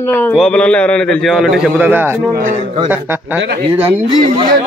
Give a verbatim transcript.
కోపలంలో ఎవరైనా తెలిసే వాళ్ళంటే చెబుతుందా?